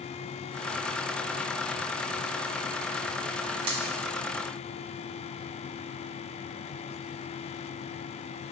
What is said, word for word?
(no speech)